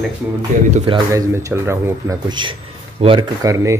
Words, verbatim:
Next moment पे अभी तो फिलहाल गाइस मैं चल रहा हूँ अपना कुछ वर्क करने।